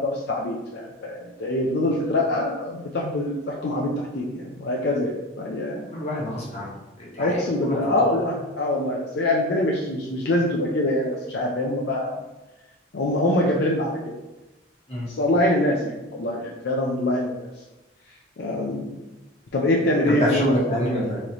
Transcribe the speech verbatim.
بس تعبيد فاهم فانت ايه تفضل تترقى بتحكم تحكم عبيد تحتيك يعني وهكذا فهي كل واحد غصب عنه هيحسن بالله اه والله اه والله بس يعني الدنيا مش مش مش لازم تبقى كده يعني بس مش عارف هم بقى هم هم جابريننا على كده بس الله يعين الناس يعني والله يعني فعلا الله يعين الناس طب ايه بتعمل ايه في شغلك تاني